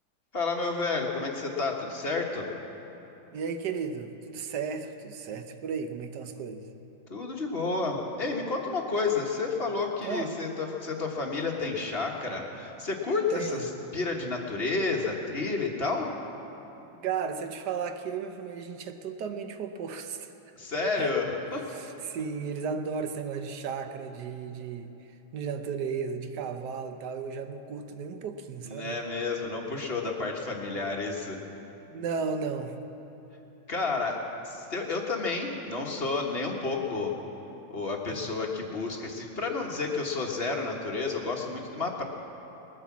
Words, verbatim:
Fala, meu velho, como é que você tá? Tudo certo? E aí, querido? Tudo certo, tudo certo. E por aí, como é que estão as coisas? Tudo de boa. Ei, me conta uma coisa. Você falou que você, Ah, tua, você, tua família tem chácara. Você curte essas tem. pira de natureza, trilha e tal? Cara, se eu te falar que eu e minha família, a gente é totalmente o oposto. Sério? Sim, eles adoram esse negócio de chácara, de, de, de natureza, de cavalo e tal. Eu já não curto nem um pouquinho, sabe? É mesmo, não puxou da parte familiar isso. Não, não. Cara, eu, eu também não sou nem um pouco o- a pessoa que busca esse. Pra não dizer que eu sou zero natureza, eu gosto muito de uma praia.